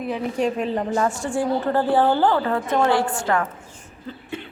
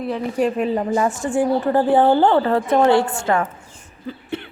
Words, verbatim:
বিরিয়ানি খেয়ে ফেললাম। লাস্টে যে মুঠোটা দেওয়া হলো ওটা হচ্ছে আমার এক্সট্রা।